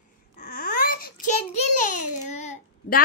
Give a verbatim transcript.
చెడ్డి లేదు.